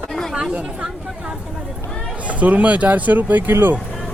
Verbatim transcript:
सुरमई चारशे रुपये किलो.